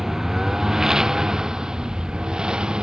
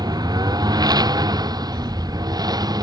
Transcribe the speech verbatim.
(no speech)